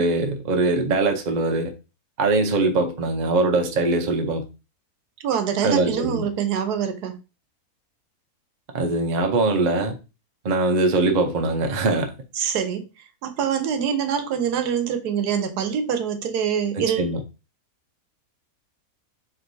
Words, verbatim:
ஒரு டயலாக் சொல்லுவாரு. அதையும் சொல்லி பார்ப்போம் நாங்க. அவரோட ஸ்டைல்லயே சொல்லி பார்ப்போம். ஓ! அந்த டயலாக் அதுமாரி இன்னமும் சொல்லுவோம். உங்களுக்கு ஞாபகம் இருக்கா? அது ஞாபகம் இல்ல. நான் வந்து சொல்லி பார்ப்போம் நாங்க. சரி. அப்ப வந்து நீண்ட நாள் கொஞ்ச நாள் இருந்திருப்பீங்க இல்லையா? அந்த பள்ளி பருவத்திலே இரு நிச்சயமா.